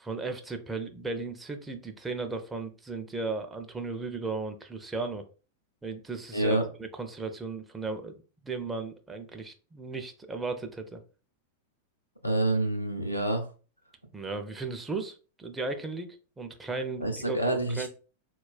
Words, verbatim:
von F C Pel- Berlin City. Die Trainer davon sind ja Antonio Rüdiger und Luciano. Weil das ist ja so Ja, eine Konstellation, von der, dem man eigentlich nicht erwartet hätte. ähm, ja. Ja, wie findest du es? Die Icon League und klein, Ich sag Liga, klein. ehrlich,